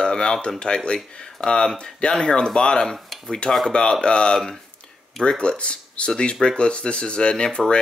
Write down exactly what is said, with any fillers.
uh, mount them tightly. Um, down here on the bottom, we talk about um, bricklets. So these bricklets, this is an infrared